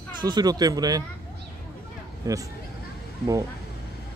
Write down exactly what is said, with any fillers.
수수료 때문에 뭐